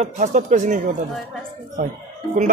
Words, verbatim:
ফাৰ্ষ্টত কৈছে নেকি কথাটো হয় কোনবা